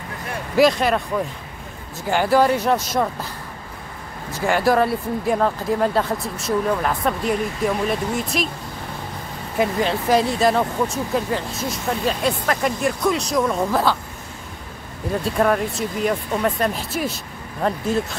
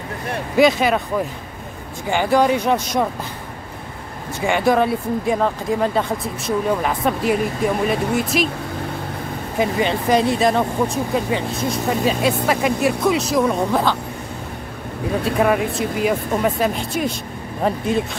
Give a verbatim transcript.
بخير بخير اخويا. تقعدوا رجال الشرطه، تقعدوا راه اللي في المدينه القديمه لداخل تيمشيو لهم العصب ديالو يديهم ولا دويتي. كنبيع الفانيد انا وخوتي، وكنبيع الحشيش، وكنبيع حصه، كندير كلشي والغبره. الا ذكرى ريتي بيا وما سامحتيش غندير لك